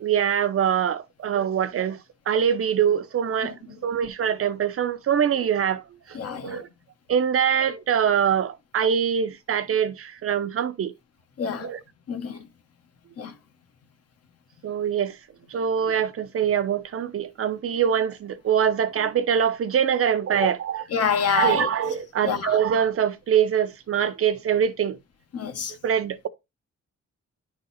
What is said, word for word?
We have uh, uh, what else? Alebedu, Soma, Someshwara temple. Some so many you have. Yeah, yeah, In that, uh, I started from Hampi. yeah. Okay. Yeah, So yes, so I have to say about Hampi. Hampi once th- was the capital of Vijayanagar Empire. yeah, yeah. It's, Uh, yeah. Thousands of places, markets, everything Yes. spread